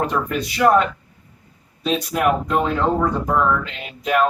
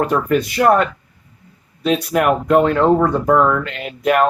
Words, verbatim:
fourth or fifth shot, it's now going over the burn and down